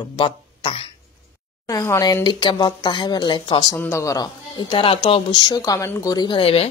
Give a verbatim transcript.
ভর্তা এখন এন্ডিকা ভর্তা খাইবার লাই পছন্দ করো ইতারা তো অবশ্যই কমেন্ট করি ফেলাইবে